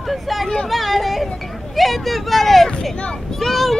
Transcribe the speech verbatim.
To sa nie martw, kiedy walecie.